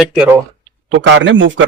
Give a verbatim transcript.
तो कार ने मूव कर